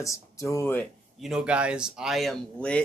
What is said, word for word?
Let's do it. You know, guys, I am lit.